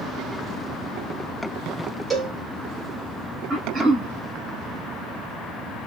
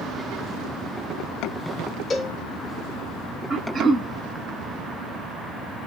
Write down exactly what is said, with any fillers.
(no speech)